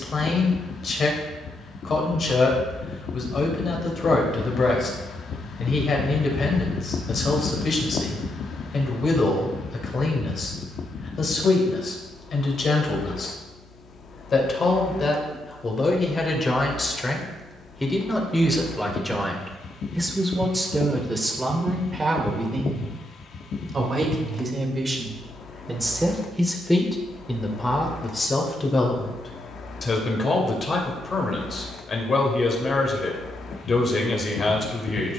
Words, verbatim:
plain check cotton shirt was open at the throat to the breast, and he had an independence, a self sufficiency, and withal a cleanness, a sweetness and a gentleness, that told that although he had a giant's strength, he did not use it like a giant. This was what stirred the slumbering power within him, awakened his ambition, and set his feet in the path of self development. It has been called the type of permanence, and well he has merited it, dozing as he has through the ages.